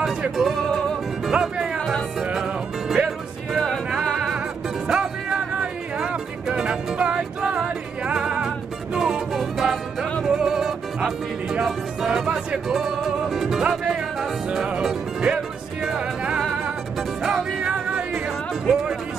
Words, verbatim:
Chegou, lá vem a nação perusiana, salve a rainha africana, vai clarear no bufado do amor. A filial do samba chegou, lá vem a nação perusiana, salve a rainha africana.